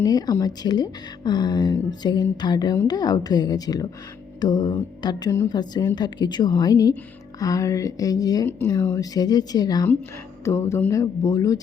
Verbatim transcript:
আমার ছেলে second third রাউন্ডে আউট হয়ে গেছিলো, তো তার জন্য ফার্স্ট সেকেন্ড থার্ড কিছু হয়নি। আর এই যে সেজেছে রাম, তো তোমরা বলো